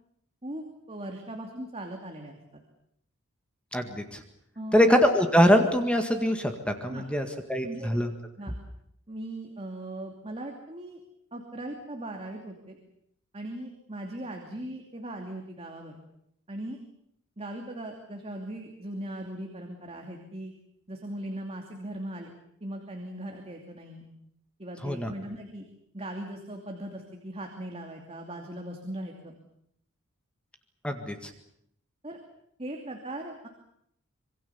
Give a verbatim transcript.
खूप वर्षापासून चालत आलेल्या असतात. अगदीच. अ, तर एखादं उदाहरण तुम्ही असं देऊ शकता का? हां. म्हणजे असं काही म्हणजे झालं होतं का? हां. मी अ, मला वाटतं मी अकरावीत का बारावीत होते आणि माझी आजी तेव्हा आली होती गावावरून आणि गावी बघा जशा अगदी जुन्या रूढी परंपरा आहेत, की जसं मुलींना मासिक धर्म आले, की मग त्यांनी घरात यायचं नाही किंवा हो ते ना. म्हणतात ना, की गावी जसं पद्धत असते, की हात नाही लावायचा, बाजूला बसून राहायचं. अगदीच. तर हे प्रकार